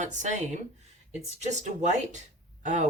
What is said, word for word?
Not same. It's just a white uh,